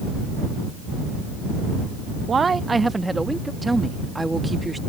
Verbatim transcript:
Why? I haven't had a wink of... Tell me. I will keep your...